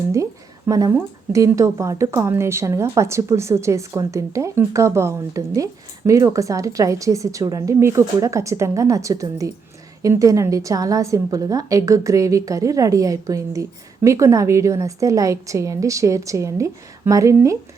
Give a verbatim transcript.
ఉంది. మనము దీంతో పాటు కాంబినేషన్గా పచ్చి పులుసు చేసుకొని తింటే ఇంకా బాగుంటుంది. మీరు ఒకసారి ట్రై చేసి చూడండి, మీకు కూడా ఖచ్చితంగా నచ్చుతుంది. ఇంతేనండి, చాలా సింపుల్గా ఎగ్ గ్రేవీ కర్రీ రెడీ అయిపోయింది. మీకు నా వీడియో నచ్చితే లైక్ చేయండి, షేర్ చేయండి. మరిన్ని